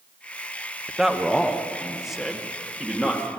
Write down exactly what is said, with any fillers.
If that were all, Keith said, he did not